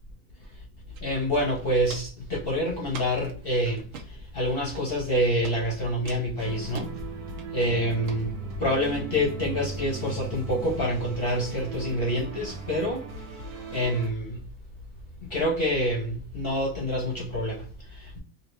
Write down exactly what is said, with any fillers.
Eh, bueno, pues te podría recomendar eh, algunas cosas de la gastronomía de mi país, ¿no? Eh, Probablemente tengas que esforzarte un poco para encontrar ciertos ingredientes, pero em, creo que no tendrás mucho problema.